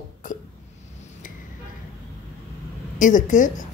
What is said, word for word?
இதுக்கு